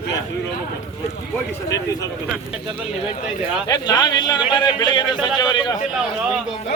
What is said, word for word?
ನಾವಿಲ್ಲ ಬೆಳಿಗ್ಗೆ ಸಂಜೆವರೆಗೆ